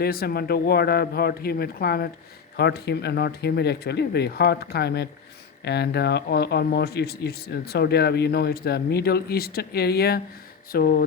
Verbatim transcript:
less amount of water, hot humid climate, hot hum uh, not humid actually, very hot climate, and uh, al almost it's it's uh, Saudi Arabia, you know, it's the Middle East area, so